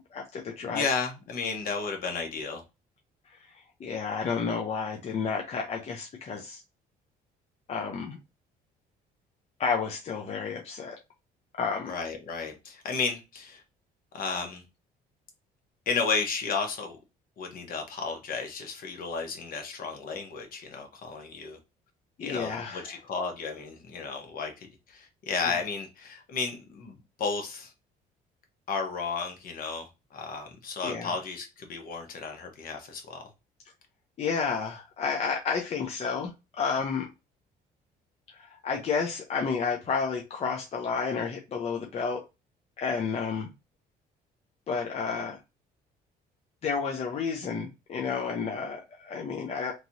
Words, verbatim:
after the drive. Yeah, I mean, that would have been ideal. Yeah, I don't know why I did not cut. I guess because um, I was still very upset. Um, Right, right. I mean, um, in a way, she also would need to apologize just for utilizing that strong language, you know, calling you, you know, yeah, what she called you. I mean, you know, why could you? Yeah, I mean, I mean, both are wrong, you know. Um, so yeah, apologies could be warranted on her behalf as well. yeah. I I, I think so. Um, I guess. I mean, I probably crossed the line or hit below the belt, and um, but uh, there was a reason, you know. And uh, I mean, I